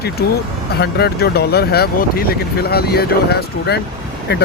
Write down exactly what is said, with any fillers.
two hundred जो dollar है वो थी, लेकिन फ़िलहाल ये जो है स्टूडेंट